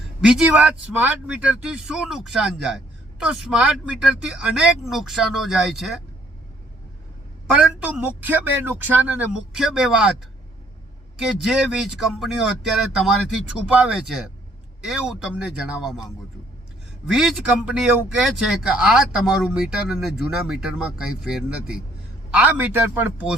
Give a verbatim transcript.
બીજી વાત, સ્માર્ટ મીટરથી શું નુકસાન જાય? તો સ્માર્ટ મીટરથી અનેક નુકસાનો જાય છે, પરંતુ મુખ્ય બે નુકસાન અને મુખ્ય બે વાત કે જે વીજ કંપનીઓ અત્યારે તમારાથી છુપાવે છે એ હું તમને જણાવવા માંગુ છું. વીજ કંપની એવું કહે છે કે આ તમારું મીટર અને જૂના મીટરમાં કંઈ ફેર નથી, આ મીટર પણ